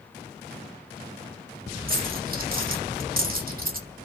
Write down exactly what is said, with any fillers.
(no speech)